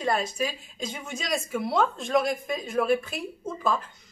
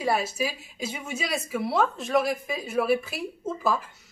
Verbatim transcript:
il a acheté et je vais vous dire est-ce que moi je l'aurais fait, je l'aurais pris ou pas.